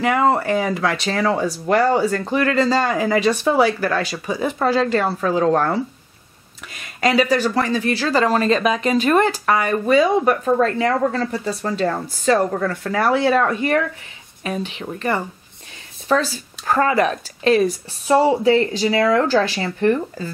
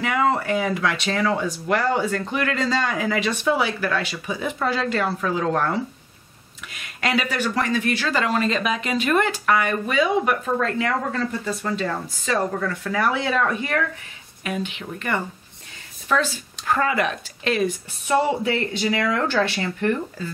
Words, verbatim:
now, and my channel as well is included in that, and I just feel like that I should put this project down for a little while. And if there's a point in the future that I want to get back into it, I will, but for right now, we're going to put this one down. So we're going to finale it out here, and here we go. The first product is Sol de Janeiro Dry Shampoo.